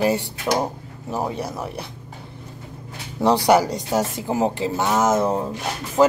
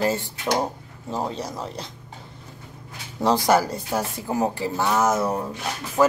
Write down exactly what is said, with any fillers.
Esto, no, ya no, ya. No sale, está así como quemado. Fuera